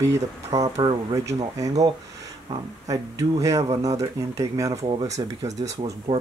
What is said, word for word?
be the proper original angle. Um, I do have another intake manifold, like I said, because this was warped